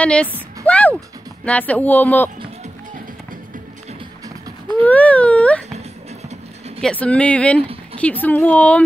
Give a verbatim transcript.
Dennis. Woo! Nice little warm up. Woo! Get some moving, keep them warm.